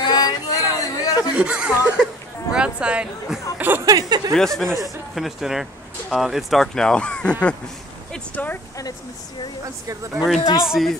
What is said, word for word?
Alright, literally, we gotta fucking talk. We're outside. We just finished finished dinner. Um, it's dark now. It's dark and it's mysterious. I'm scared of the dark. We're in D C